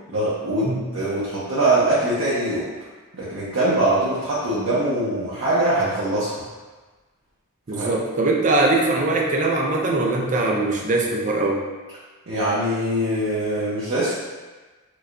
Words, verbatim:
لا وت- وتحط لها الاكل تاني يوم. لكن الكلب على طول تحط قدامه حاجه هيخلصها. فاهم؟ بالظبط. طب انت ليك في انواع الكلاب عامه، ولا انت مش دايس في الحوار قوي؟ يعني آه، مش دايس.